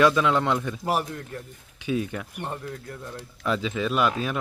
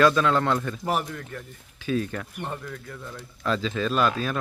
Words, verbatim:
ਉਹਦੇ ਨਾਲ ਮਾਲ ਫਿਰ ਮਾਲ ਦੇ ਵਿਕ ਗਿਆ ਜੀ। ਠੀਕ ਹੈ, ਮਾਲ ਦੇ ਵਿਕ ਗਿਆ ਸਾਰਾ ਜੀ। ਅੱਜ ਫੇਰ ਲਾਤੀਆਂ